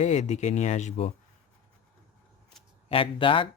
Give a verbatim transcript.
এদিকে নিয়ে আসব। এক দাগ